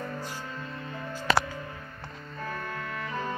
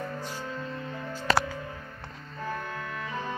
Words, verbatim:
(no speech)